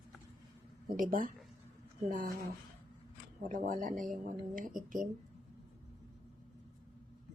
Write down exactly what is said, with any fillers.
'Di ba? Na wala-wala na yung ano niya, itim.